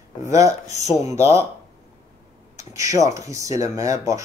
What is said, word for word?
Və sonda kişi artıq hiss eləməyə başlayır.